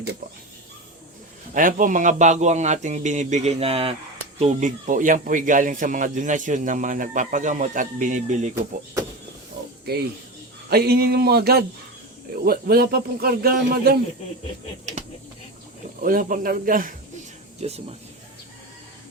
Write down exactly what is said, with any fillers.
Ito po. Ayan po, mga bago ang ating binibigay na tubig po. Yan po ay galing sa mga donasyon ng mga nagpapagamot at binibili ko po. Okay. Ay, ininom mo agad. Wala pa pong karga, madam. Wala pang karga. Diyos man.